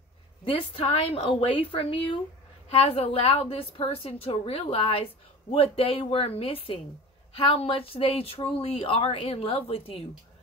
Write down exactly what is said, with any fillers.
This time away from you has allowed this person to realize what they were missing, how much they truly are in love with you.